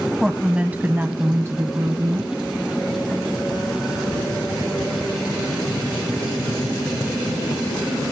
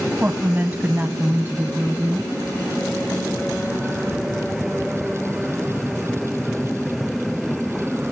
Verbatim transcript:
Poor Clement could not go into the building.